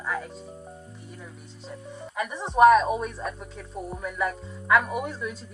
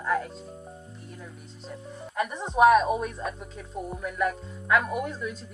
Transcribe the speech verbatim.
I actually be in a relationship. And this is why I always advocate for women. Like, I'm always going to be